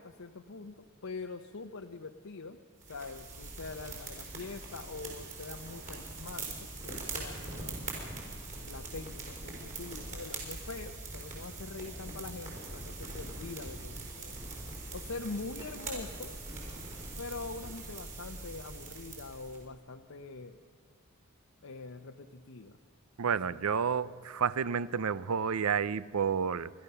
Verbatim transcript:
a cierto punto, pero súper divertido, ¿sabes? Sea la, la fiesta o sea mucha enigmática, la técnica, es feo, pero no hace reír tanto a la gente para que se olvida de eso. O ser muy hermoso, pero una gente bastante aburrida o bastante eh, repetitiva. Bueno, yo fácilmente me voy ahí por